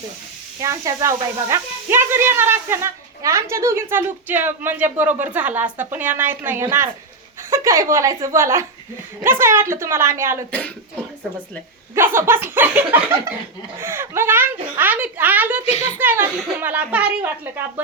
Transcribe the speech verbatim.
हे आमच्या जाऊबाई बघा, ह्या जर येणार असत्या ना आमच्या दोघींचा लुक म्हणजे बरोबर झाला असता, पण या नाहीत नाही येणार. काय बोलायचं बोला. कसं काय वाटलं तुम्हाला आम्ही आलो ते? कसं बसलंय कसं बसलंय मग आम्ही आलो ती कसं काय वाटलं तुम्हाला? भारी वाटलं का?